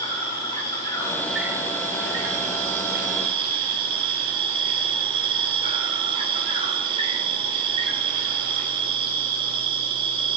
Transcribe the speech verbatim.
(no speech)